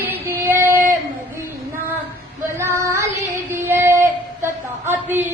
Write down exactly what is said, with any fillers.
लीजिए मदीना बुला लीजिए तथा